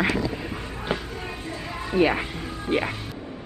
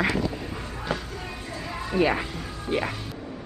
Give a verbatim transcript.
Yeah, yeah.